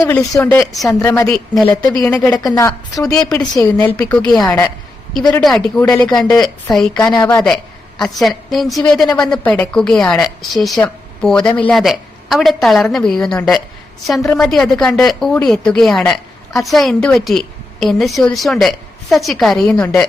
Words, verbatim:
വിളിച്ചുകൊണ്ട് ചന്ദ്രമതി നിലത്ത് വീണ് കിടക്കുന്ന ശ്രുതിയെ പിടിച്ചെഴുന്നേൽപ്പിക്കുകയാണ്. ഇവരുടെ അടികൂടല് കണ്ട് സഹിക്കാനാവാതെ അച്ഛൻ നെഞ്ചുവേദന വന്ന് പെടക്കുകയാണ്. ശേഷം ബോധമില്ലാതെ അവിടെ തളർന്നു വീഴുന്നുണ്ട്. ചന്ദ്രമതി അത് കണ്ട് ഓടിയെത്തുകയാണ്. അച്ഛ എന്തുപറ്റി എന്ന് ചോദിച്ചുകൊണ്ട് സച്ചി കരയുന്നുണ്ട്.